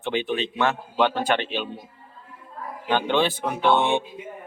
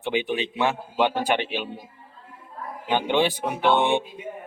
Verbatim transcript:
ke Baitul Hikmah buat mencari ilmu. Nah terus untuk